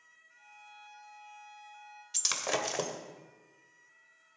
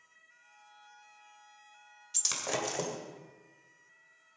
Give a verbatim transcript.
(no speech)